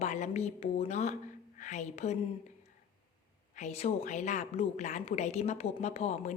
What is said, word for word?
บารมีปู่เนาะให้เพิ่นให้โชคให้ลาภลูกหลานผู้ใดที่มาพบมาพ้อมื้อ